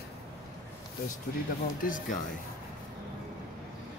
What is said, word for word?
Let's read about this guy.